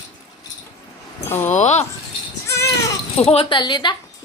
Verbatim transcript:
ఓ ఓ తల్లిదా